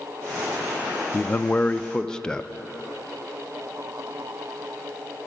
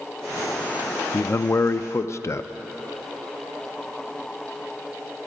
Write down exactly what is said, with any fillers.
The unwary footstep.